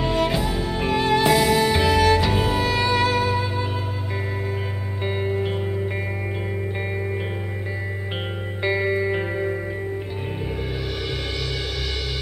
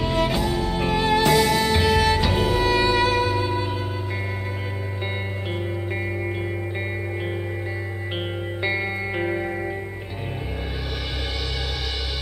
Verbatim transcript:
(no speech)